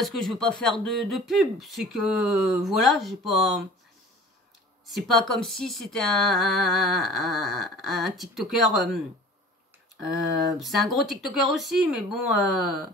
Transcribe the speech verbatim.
Parce que je ne veux pas faire de, de pub, c'est que, voilà, j'ai pas... C'est pas comme si c'était un, un, un, un TikToker... Euh, euh, c'est un gros TikToker aussi, mais bon... Euh,